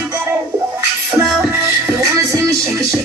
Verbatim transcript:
Slow, you wanna see me shake it, shake it.